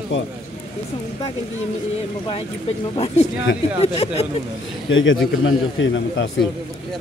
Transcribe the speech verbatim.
Kaya gaji kerman joki nama tasi.